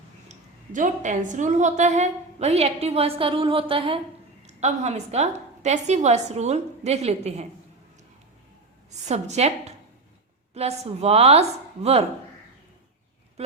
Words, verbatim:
जो tense rule होता है वही एक्टिव वॉइस का रूल होता है। अब हम इसका पैसिव वॉइस रूल देख लेते हैं। Subject plus was verb